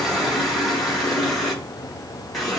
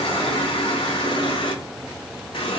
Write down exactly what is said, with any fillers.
(no speech)